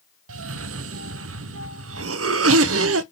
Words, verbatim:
(no speech)